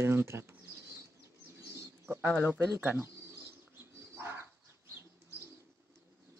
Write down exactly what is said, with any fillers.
en un trapo. Hágalo pelícano.